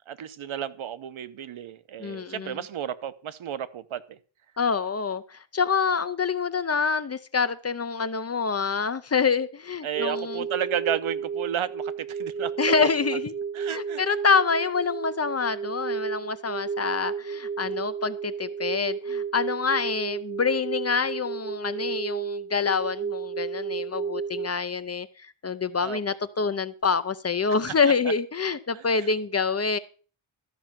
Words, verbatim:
At least dun na lang po ako bumibili, eh, siyempre Mm. mas mura pa mas mura po pati. Oo, tsaka ang galing mo dun, ah, ang diskarte nung ano mo, ah, Eh, ako po nung talaga gagawin ko po lahat makatipid lang sa oras. Pero tama yun, walang masama dun, walang masama sa ano, pagtitipid. Ano nga, eh, brainy nga yung ano, eh, yung galawan mong gano'n, eh, mabuti nga yun, eh. Oh, 'di ba may Opo. natutunan pa ako sa'yo na puwedeng gawin.